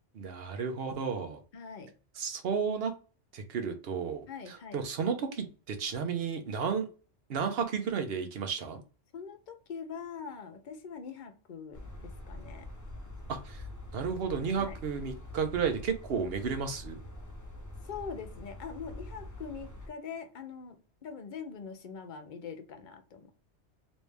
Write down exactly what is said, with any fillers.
なるほど。はい。そうなってくると、はい、はい。でもその時ってちなみに何、何泊ぐらいで行きました？その時は、私はにはくですかね。あ、なるほど。2はい。泊みっかぐらいで結構巡れます？そうですね。あ、もうにはくみっかで、あの、多分全部の島は見れるかなと思う。